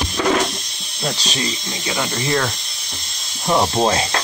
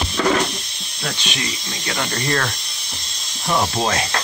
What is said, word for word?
Let's see, let me get under here. Oh boy.